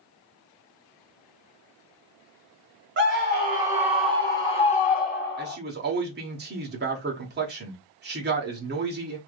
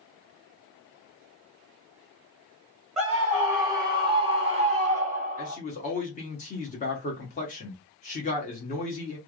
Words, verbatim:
As she was always being teased about her complexion, she got as noisy